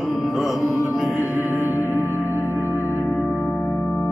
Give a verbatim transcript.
and me.